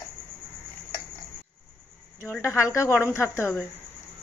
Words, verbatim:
জলটা হালকা গরম থাকতে হবে।